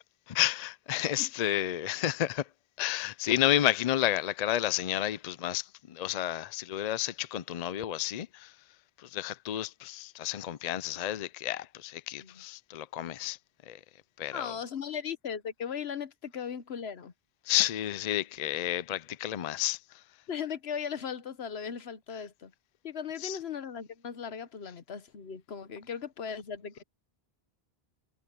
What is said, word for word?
Este, sí, no me imagino la, la cara de la señora y pues más, o sea, si lo hubieras hecho con tu novio o así, pues deja tú, pues estás en confianza, ¿sabes? De que, ah, pues X, pues te lo comes. Eh, pero, No, o sea, no le dices de que, güey, la neta te quedó bien culero. sí, sí, de que eh, practícale más. De que, oye, le falta sal, oye, le falta esto. Y cuando ya tienes una relación más larga, pues la neta sí, como que creo que puede ser de que